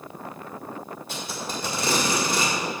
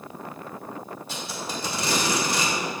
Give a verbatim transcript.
(no speech)